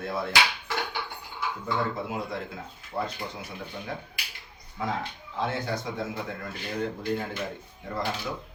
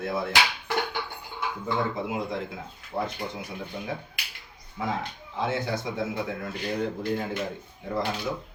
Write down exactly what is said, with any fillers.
దేవాలయం ఫిబ్రవరి పదమూడవ తారీఖున వార్షికోత్సవం సందర్భంగా మన ఆలయ శాశ్వత ధర్మకర్త అయినటువంటి దేవ బుల్లినాయుడు గారి నిర్వహణలో